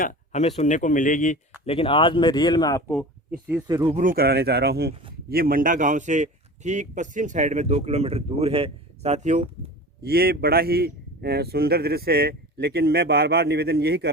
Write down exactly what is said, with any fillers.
हमें सुनने को मिलेगी, लेकिन आज मैं रियल में आपको इस चीज़ से रूबरू कराने जा रहा हूँ। ये मंडा गांव से ठीक पश्चिम साइड में दो किलोमीटर दूर है। साथियों, ये बड़ा ही सुंदर दृश्य है, लेकिन मैं बार बार निवेदन यही कर